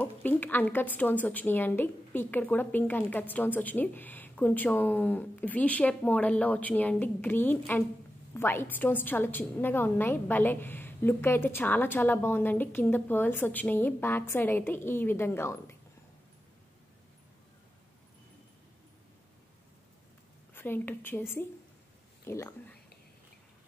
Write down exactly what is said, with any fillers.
Pink uncut stones వచ్చినాయండి. ఇక్కడ కూడా పింక్ అన్కట్ స్టోన్స్ వచ్చినాయి. కొంచెం వి షేప్ మోడల్లో వచ్చినాయండి. గ్రీన్ అండ్ వైట్ స్టోన్స్ చాలా చిన్నగా ఉన్నాయి. భలే లుక్ అయితే చాలా చాలా బాగుందండి. కింద పర్ల్స్ వచ్చినాయి. బ్యాక్ సైడ్ అయితే ఈ విధంగా ఉంది. ఫ్రంట్ వచ్చేసి ఇలా ఉన్నాయి.